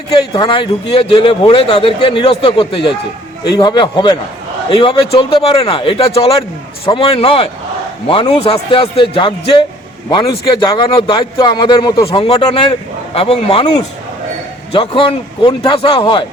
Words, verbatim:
এই থানায় ঢুকিয়ে জেলে ভরে তাদেরকে নিরস্ত করতে যাচ্ছে। এইভাবে হবে না, এইভাবে চলতে পারে না, এটা চলার সময় নয়। মানুষ আস্তে আস্তে জাগছে, মানুষকে জাগানোর দায়িত্ব আমাদের মতো সংগঠনের। এবং মানুষ যখন কোণঠাসা হয়